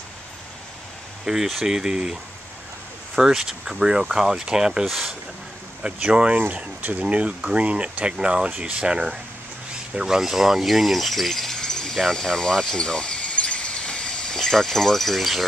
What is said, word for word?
Here you see the first Cabrillo College campus adjoined to the new Green Technology Center that runs along Union Street, downtown Watsonville. Construction workers are